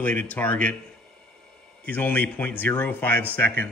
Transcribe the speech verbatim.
Target is only zero point zero five seconds.